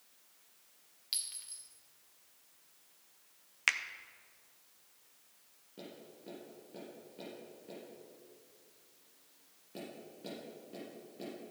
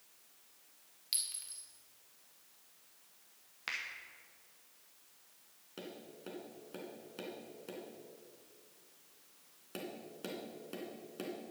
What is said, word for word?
(no speech)